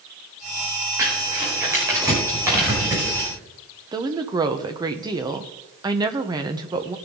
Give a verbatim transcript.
Though in the grove a great deal, I never ran into but one.